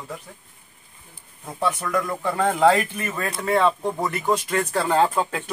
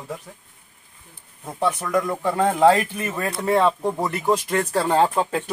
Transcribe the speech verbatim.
उधर से proper shoulder lock करना है। लाइटली वेट में आपको बॉडी को स्ट्रेच करना है। आपका